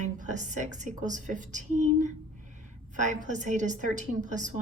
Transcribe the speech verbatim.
nine plus six equals fifteen. five plus eight is thirteen plus one.